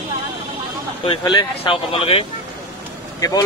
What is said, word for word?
তো এইফালে চাওক আপোনালোকে কেৱল